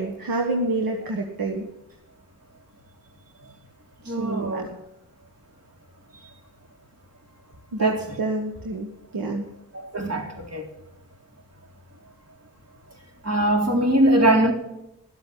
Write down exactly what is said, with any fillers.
having meal at correct time. So uh, Oh, that's that's the thing. Yeah. the fact. Okay. Uh, for me, the random